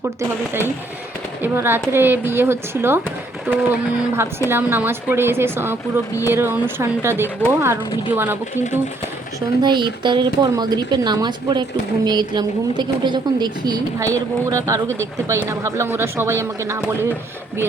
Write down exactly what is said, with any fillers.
করতে হবে তাই। এবার রাত্রে বিয়ে হচ্ছিল, তো ভাবছিলাম নামাজ পড়ে এসে পুরো বিয়ের অনুষ্ঠানটা দেখব আর ভিডিও বানাবো, কিন্তু সন্ধ্যায় ইফতারের পর মাগরিবের নামাজ পড়ে একটু ঘুমিয়ে গেছিলাম। ঘুম থেকে উঠে যখন দেখি ভাইয়ের বউরা কারোকে দেখতে পাই না, ভাবলাম ওরা সবাই আমাকে না বলে বিয়ে